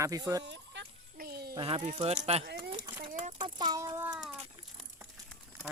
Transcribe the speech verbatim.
หาพี่เฟิร์สไปหาพี่เฟิร์สไป